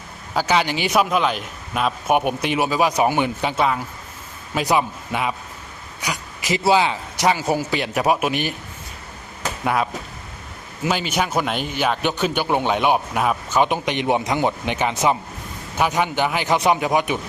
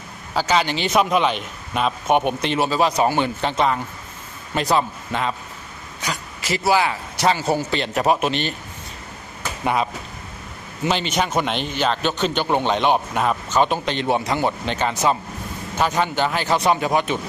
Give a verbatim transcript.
อาการอย่างนี้ซ่อมเท่าไหร่นะครับพอผมตีรวมไปว่า สองหมื่น กลางๆไม่ซ่อมนะครับคิดว่าช่างคงเปลี่ยนเฉพาะตัวนี้นะครับไม่มีช่างคนไหนอยากยกขึ้นยกลงหลายรอบนะครับเขาต้องตีรวมทั้งหมดในการซ่อมถ้าท่านจะให้เขาซ่อมเฉพาะจุด